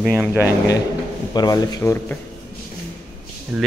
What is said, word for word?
अभी हम जाएंगे ऊपर वाले फ्लोर पे।